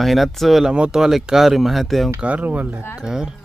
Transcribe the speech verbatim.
Imagínate, la moto vale caro, imagínate un carro vale caro.